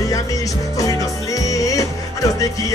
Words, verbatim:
Amish, so we don't sleep. I just think